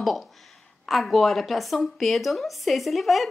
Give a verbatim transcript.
Bom, agora para São Pedro, eu não sei se ele vai